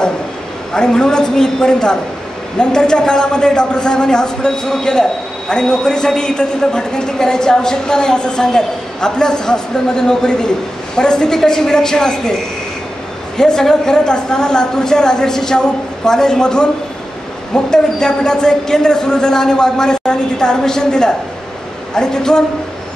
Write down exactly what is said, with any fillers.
आणि म्हणूनच मी इथपर्यंत आलो. नंतरच्या काळामध्ये डॉक्टर साहेबांनी हॉस्पिटल सुरू केलं आणि नोकरीसाठी इथं तिथं भटकंती करायची आवश्यकता नाही असं सांगत आपल्याच हॉस्पिटलमध्ये नोकरी दिली. परिस्थिती कशी विलक्षण असते हे सगळं करत असताना लातूरच्या राजर्षी शाहू कॉलेजमधून मुक्त विद्यापीठाचं एक केंद्र सुरू झालं आणि वाघमारे सरांनी तिथं ॲडमिशन दिलं आणि तिथून